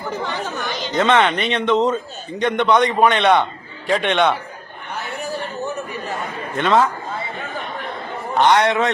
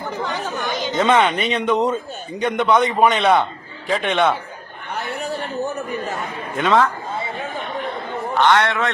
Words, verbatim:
ஏமா நீங்க இந்த ஊர் இங்க இந்த பாதைக்கு போனீங்களா கேட்டீங்களா என்னமா ஆயிரம் ரூபாய்